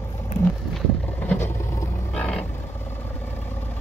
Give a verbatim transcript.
(no speech)